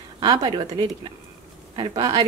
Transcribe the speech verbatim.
ആ പരുവത്തിലിരിക്കണം. അപ്പോൾ അരി